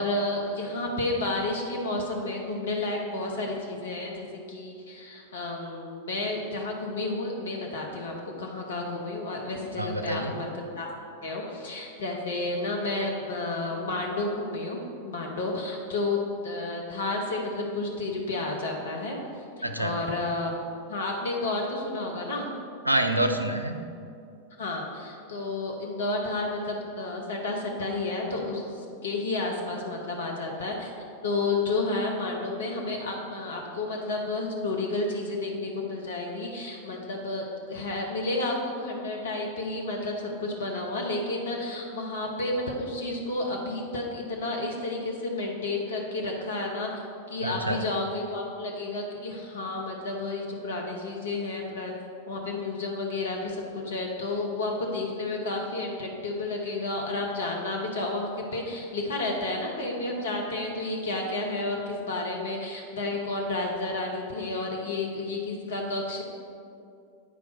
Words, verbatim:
और यहाँ पे बारिश के मौसम में घूमने लायक बहुत सारी चीज़ें हैं, जैसे कि अम, मैं जहाँ घूमी हूँ मैं बताती हूँ आपको कहाँ कहाँ घूमी हूँ, और वैसे हाँ जगह पे आप बताइए। मतलब जा सकते हो। जैसे ना मैं अ, मांडो घूमी हूँ। मांडो जो अ, धार से मतलब कुछ दूरी पे आ जाता है। अच्छा। और अ, हाँ, आपने इंदौर तो सुना होगा ना। हाँ, इंदौर सुना है। हाँ, तो इंदौर धार मतलब अ, सटा सटा ही है, तो उसके ही आसपास मतलब आ जाता है। तो जो है मांडू में हमें आप अ, आपको मतलब हिस्टोरिकल चीजें देखने को मिल जाएंगी। मतलब अ, है मिलेगा आपको खंडर टाइप ही मतलब सब कुछ बना हुआ, लेकिन वहां पे मतलब उस चीज को अभी तक इतना इस तरीके से मेंटेन करके रखा है ना, कि आप अच्छा। भी जाओगे तो आपको लगेगा कि हाँ मतलब ये जो पुरानी चीजें हैं, प्लस वहाँ पे म्यूजियम वगैरह भी सब कुछ है, तो वो आपको देखने में काफी अट्रैक्टिव भी लगेगा, और आप जानना भी चाहो वहाँ पे लिखा रहता है ना, कहीं भी हम जाते हैं तो ये क्या क्या है और किस बारे में बताया कि कौन राजा रानी थे और ये ये किसका कक्ष